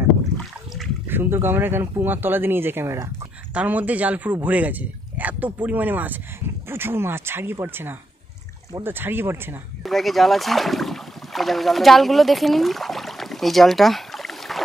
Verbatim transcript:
সুন্দর ক্যামেরা কেন পুঙার তলাতে নিয়ে যায় ক্যামেরা, তার মধ্যে জাল পুরো ভরে গেছে, এত পরিমাণে মাছ, প্রচুর মাছ, ছাড়িয়ে পড়ছে না, বড়টা ছাড়িয়ে পড়ছে না। ব্যাগে জাল আছে, জালগুলো দেখে নিন। এই জালটা